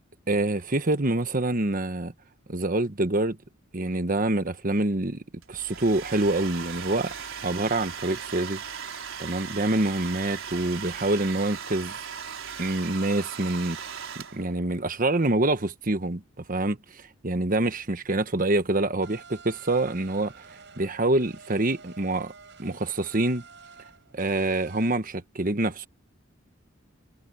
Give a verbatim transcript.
آه، في فيلم مثلا ذا اولد جارد، يعني ده من الافلام اللي قصته حلوه قوي. يعني هو عباره عن فريق سري، تمام، بيعمل مهمات وبيحاول ان هو ينقذ ناس من، يعني من الاشرار اللي موجوده في وسطيهم، أنت فاهم؟ يعني ده مش مش كائنات فضائيه وكده، لا هو بيحكي قصه ان هو بيحاول فريق مع- مخصصين، آه، هم مشكلين نفسهم